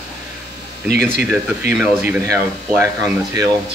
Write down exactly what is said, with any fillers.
And you can see that the females even have black on the tail